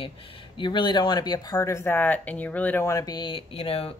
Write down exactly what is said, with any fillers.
You really don't want to be a part of that, and you really don't want to be, you know,